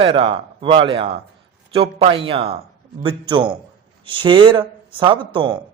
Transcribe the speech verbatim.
ਪੈਰਾਂ ਵਾਲਿਆਂ ਚੌਪਾਈਆਂ ਵਿੱਚੋਂ ਸ਼ੇਰ ਸਭ ਤੋਂ